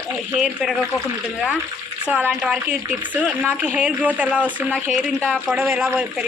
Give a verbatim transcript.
Hair పెరగకోకుండా ఉంటుంది కదా. So అలాంటి వారికి టిప్స్. నాకు హెయిర్ గ్రోత్ ఎలా వస్తుంది, నాకు హెయిర్ ఇంత పొడవు ఎలా పెరిగి